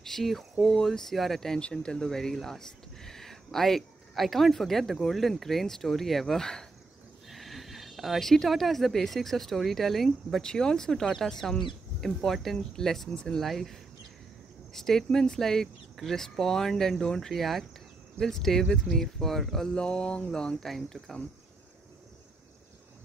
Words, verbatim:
She holds your attention till the very last. I, I can't forget the golden crane story ever. Uh, she taught us the basics of storytelling, but she also taught us some important lessons in life. Statements like respond and don't react will stay with me for a long, long time to come.